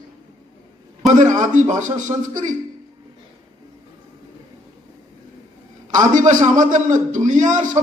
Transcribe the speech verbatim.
আমাদের আদি ভাষা সংস্কৃত, আদি ভাষা আমাদের না, দুনিয়ার সব